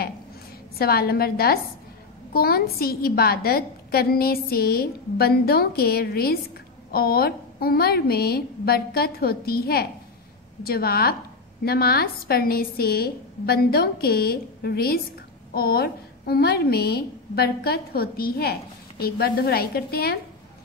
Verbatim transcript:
है। सवाल नंबर दस, कौन सी इबादत करने से बंदों के रिज्क और उम्र में बरकत होती है? जवाब, नमाज पढ़ने से बंदों के रिज्क और उम्र में बरकत होती है। एक बार दोहराई करते हैं।